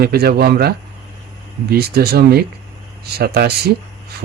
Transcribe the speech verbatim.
মেপে যাব আমরা বিশ দশমিক সাতাশি